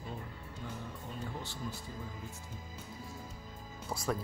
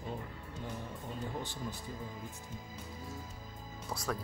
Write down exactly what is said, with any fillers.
o, o jeho osobnosti, o jeho lidství. Posledně.